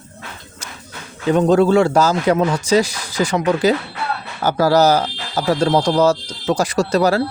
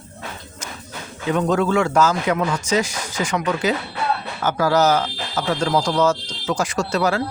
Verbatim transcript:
এবং গরুগুলোর দাম কেমন হচ্ছে সে সম্পর্কে আপনারা আপনাদের মতামত প্রকাশ করতে পারেন।